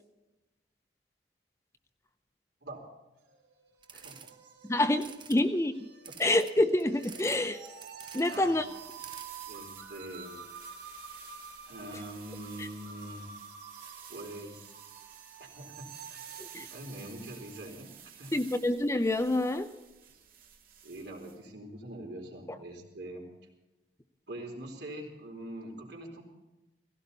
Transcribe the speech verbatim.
Ay, neta no. Este, am, pues, ay, me da mucha risa, ¿eh? Sin ponerte nervioso, ¿eh? Sí, la verdad que sí me puse nervioso. Este, pues no sé, mm, creo que en esto.